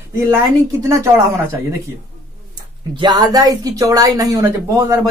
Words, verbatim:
ये लाइनिंग कितना चौड़ा होना चाहिए, देखिए ज्यादा इसकी चौड़ाई नहीं होना चाहिए। बहुत सारे